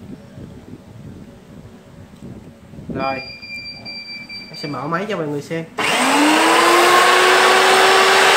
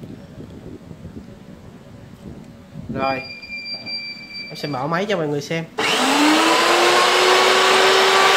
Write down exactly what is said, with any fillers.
Rồi mình sẽ mở máy cho mọi người xem.